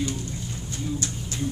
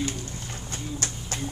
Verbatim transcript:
you you